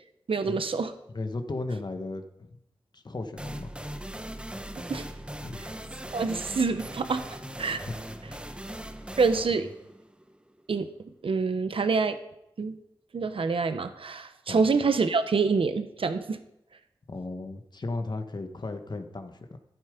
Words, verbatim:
没有这么熟。可以说多年来的候选人吗？算是吧。认识一嗯谈恋爱，嗯，这叫谈恋爱吗？重新开始聊天一年这样子。哦，希望他可以快可以当选了。